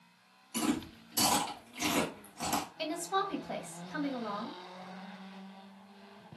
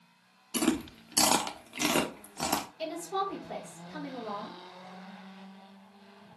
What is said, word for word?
In a swampy place, coming along.